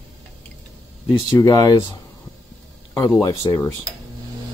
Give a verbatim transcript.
These two guys are the lifesavers.